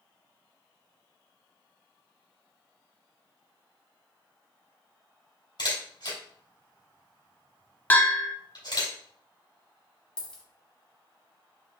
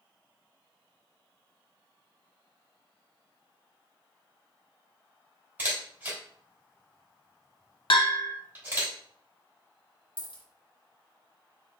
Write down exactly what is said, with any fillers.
(no speech)